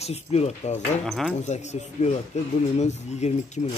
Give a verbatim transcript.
Süt beryapti hozir. o'n sakkizta süt beryapti. Bunimiz yigirma ikki million.